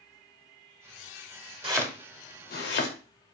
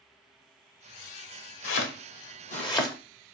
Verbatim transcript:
(no speech)